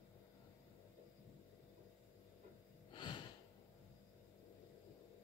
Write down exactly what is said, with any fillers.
(no speech)